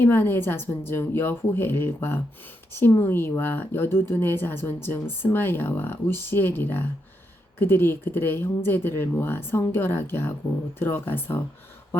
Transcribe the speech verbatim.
헤만의 자손 중 여후엘과 시므이와 여두둔의 자손 중 스마야와 우시엘이라. 그들이 그들의 형제들을 모아 성결하게 하고 들어가서